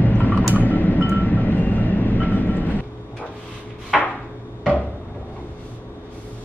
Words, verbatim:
(no speech)